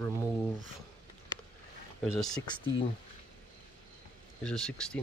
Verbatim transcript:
remove. There's a sixteen. There's a sixteen